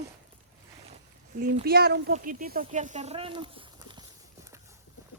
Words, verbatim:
limpiar un poquitito aquí el terreno.